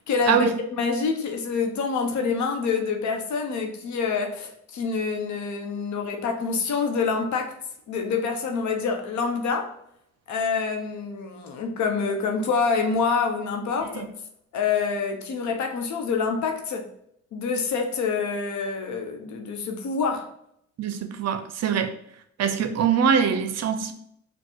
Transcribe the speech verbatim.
Que la Ah oui. baguette magique se tombe entre les mains de de personnes qui, heu, qui ne ne n'auraient pas conscience de l'impact de de personnes, on va dire, lambda, hem, comme, comme toi et moi ou n'importe, heu, qui n'auraient pas conscience de l'impact de cette, heu, de de ce pouvoir. De ce pouvoir, c'est vrai. Parce qu'au moins les les scienti